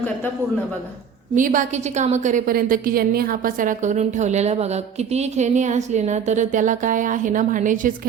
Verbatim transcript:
करता पूर्ण बघा. मी बाकीची कामं करेपर्यंत की ज्यांनी हा पसारा करून ठेवलेला बघा. कितीही खेळणी असली ना तर त्याला काय आहे ना भांड्याचीच